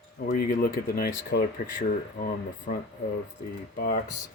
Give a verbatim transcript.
Or you could look at the nice color picture on the front of the box.